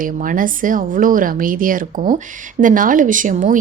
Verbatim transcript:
மனசு அவ்வளோ ஒரு அமைதியாக இருக்கும். இந்த நாலு விஷயமும்